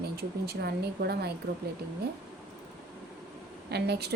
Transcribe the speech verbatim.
నేను చూపించిన అన్నీ కూడా మైక్రో ప్లేటింగే. And next